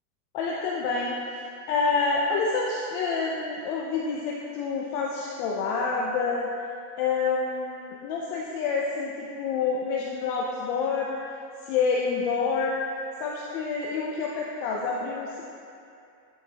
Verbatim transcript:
Olha, também. Ah, olha, sabes que hum, ouvi dizer que tu fazes escalada. Hum, não sei se é assim, tipo, mesmo no outdoor, se é indoor. Sabes que eu aqui ao pé de casa abri um.